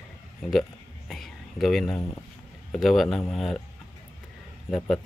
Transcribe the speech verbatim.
ga, gawin ng paggawa ng mga dapat